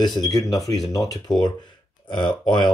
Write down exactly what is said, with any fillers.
This is a good enough reason not to pour uh, oil